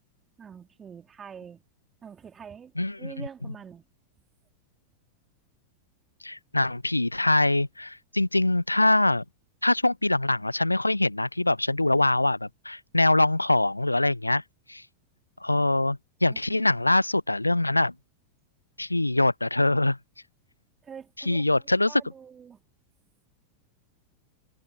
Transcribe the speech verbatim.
หนังผีไทยหนังผีไทยอืนี่เรื่องประมาณม ไหนหนังผีไทยจริงๆถ้าถ้าช่วงปีหลังๆแล้วฉันไม่ค่อยเห็นนะที่แบบฉันดูแล้วว้าวอ่ะแบบแนวลองของหรืออะไรอย่างเงี้ยเอออย่างที่อืมหนังล่าสุดอ่ะเรื่องนั้นอ่ะที่หยดอ่ะเธอเธอฉันที่ไม่หยดฉันรู้สึก กล้าดู